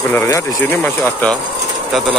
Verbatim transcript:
Sebenarnya di sini masih ada setelah